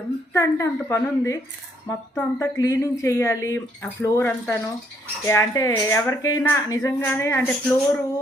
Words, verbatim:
ఎంత అంటే అంత పని ఉంది. మొత్తం అంతా క్లీనింగ్ చేయాలి ఆ ఫ్లోర్ అంతాను. అంటే ఎవరికైనా నిజంగానే అంటే ఫ్లోరు